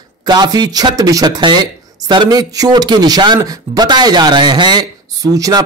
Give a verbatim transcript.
काफी क्षत विक्षत है, सर में चोट के निशान बताए जा रहे हैं। सूचना